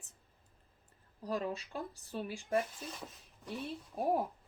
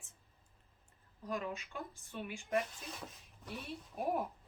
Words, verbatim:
горошком, суміш перців. І, о,